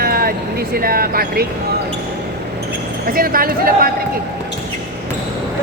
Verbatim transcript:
Uh, hindi sila Patrick. Kasi natalo sila Patrick eh.